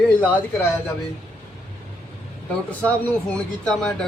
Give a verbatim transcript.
ਇਹ ਇਲਾਜ ਕਰਾਇਆ ਜਾਵੇ। ਡਾਕਟਰ ਸਾਹਿਬ ਨੂੰ ਫੋਨ ਕੀਤਾ ਮੈਂ।